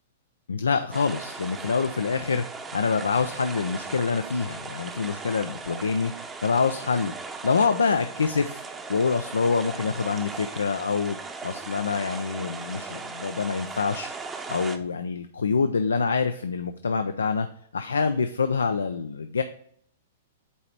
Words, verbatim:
لأ خالص، لإن في الأول وفي الآخر أنا بابقى عاوز حل للمشكلة اللي أنا فيها، يعني في مشكلة بتواجهني فأنا عاوز حل، لو هاقعد بقى أتكسف وأقول أصل هو ممكن ياخد عني فكرة أو أصل أنا يعني مثلًا ده ما ينفعش أو يعني القيود اللي أنا عارف إن المجتمع بتاعنا أحيانًا بيفرضها على الرجا